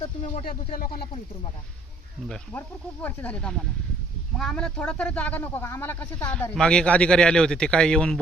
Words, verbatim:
तर तुम्ही मोठ्या दुसऱ्या लोकांना पण विचारून बघा. भरपूर खूप वर्ष झालेत आम्हाला. मग आम्हाला थोडा तरी जागा नको का? आम्हाला कशाचा आधार आहे? मागे एक अधिकारी आले होते, ते काय येऊन